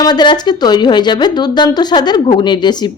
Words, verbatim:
আমাদের আজকে তৈরি হয়ে যাবে দুর্দান্ত স্বাদের ঘুগনির রেসিপি।